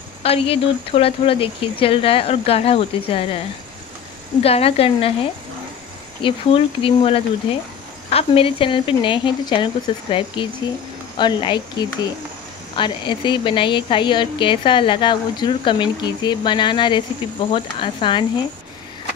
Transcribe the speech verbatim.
और ये दूध थोड़ा थोड़ा देखिए जल रहा है और गाढ़ा होते जा रहा है। गाढ़ा करना है। ये फुल क्रीम वाला दूध है। आप मेरे चैनल पे नए हैं तो चैनल को सब्सक्राइब कीजिए और लाइक कीजिए और ऐसे ही बनाइए, खाइए और कैसा लगा वो ज़रूर कमेंट कीजिए। बनाना रेसिपी बहुत आसान है।